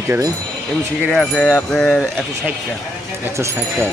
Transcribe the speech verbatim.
শিকারে এমনি শিকারে আছে আপনার একশো ষাট টাকা একশো ষাট টাকা